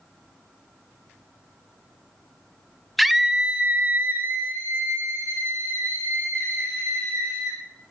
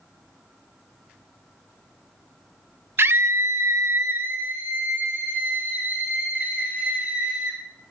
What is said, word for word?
(no speech)